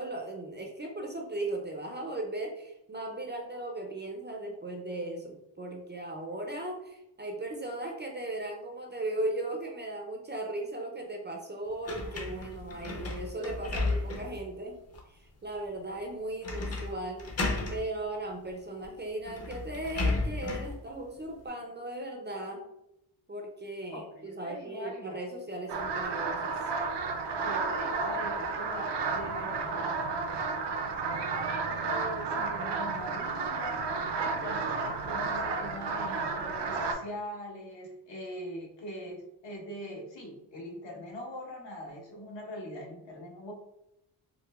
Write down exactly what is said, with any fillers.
Bueno, es que por eso te digo, te vas a volver más viral de lo que piensas después de eso, porque ahora hay personas que te verán como te veo yo, que me da mucha risa lo que te pasó y que bueno, ay, eso le pasa a muy poca gente. La verdad es muy inusual, pero habrán personas que dirán que te que estás usurpando de verdad, porque okay, tú sabes que las redes sociales son peligrosas. Eh, que es de, sí, el internet no borra nada, eso es una realidad, el internet no borra